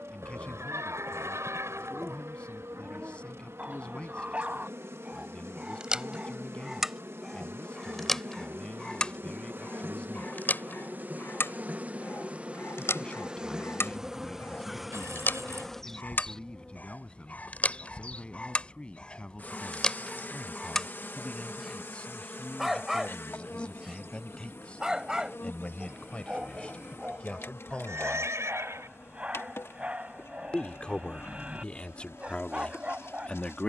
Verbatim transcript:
and catching hold of the pole, threw himself that he sank up to his waist. Then it was Paul's turn again, and this time the man was buried up to his neck. After a short time, the man and begged leave to go with them, so they all three traveled together. Paul, who began to eat some huge boulders as if they had been cakes, and when he had quite finished, he offered Paul one. "Hey, Cobra," he answered proudly, and the great